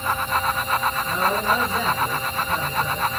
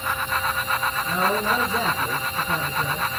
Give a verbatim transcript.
No, not exactly.